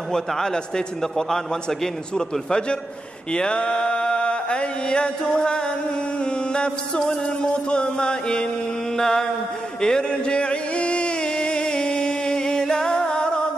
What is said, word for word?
wa ta'ala states in the Quran once again in Surah Al-Fajr, Ya ayyatuhan nafsul mutma'inna irji'i